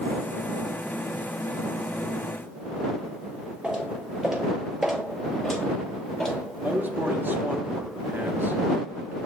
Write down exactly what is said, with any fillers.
I was born in Swanport.